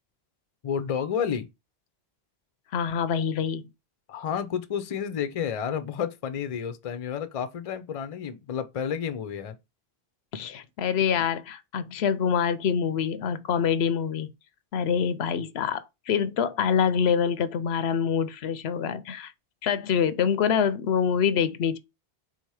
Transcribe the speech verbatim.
वो डॉग वाली। हाँ हाँ, वही वही। हाँ कुछ कुछ सीन्स देखे हैं यार, बहुत फनी थी उस टाइम, ये मतलब काफी टाइम पुराने की, मतलब पहले की मूवी है यार। अरे यार, अक्षय कुमार की मूवी और कॉमेडी मूवी। अरे भाई साहब, फिर तो अलग लेवल का तुम्हारा मूड फ्रेश होगा। सच में तुमको ना वो मूवी देखनी चाहिए।